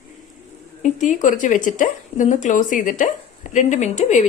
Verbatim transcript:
ഈ തീ കുറച്ച് വെച്ചിട്ട് ഇതൊന്ന് ക്ലോസ് ചെയ്തിട്ട് രണ്ട് മിനിറ്റ് വേവി